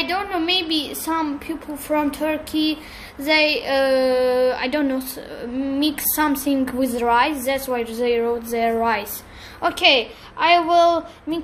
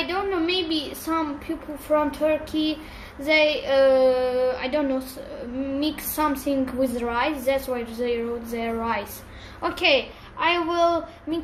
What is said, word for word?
I don't know, maybe some people from Turkey, they, uh, I don't know, mix something with rice. That's why they wrote their rice. Okay, I will mix